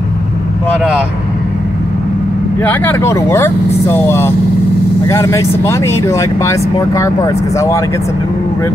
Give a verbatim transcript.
But uh, yeah, I gotta go to work, so uh, I gotta make some money to like buy some more car parts because I want to get some new